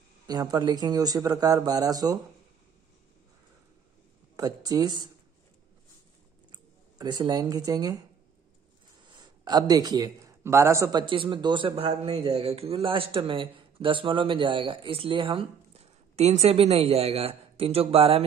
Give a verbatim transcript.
यहाँ पर लिखेंगे उसी प्रकार बारह सौ पच्चीस और इसे लाइन खींचेंगे। अब देखिए बारह सौ पच्चीस में दो से भाग नहीं जाएगा क्योंकि लास्ट में दशमलव में जाएगा, इसलिए हम तीन से भी नहीं जाएगा, तीन चौक बारह में